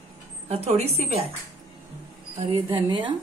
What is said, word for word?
और थोड़ी सी प्याज और ये धनिया